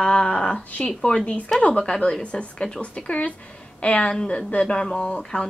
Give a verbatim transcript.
uh, sheet for the schedule book. I believe it says schedule stickers and the normal calendar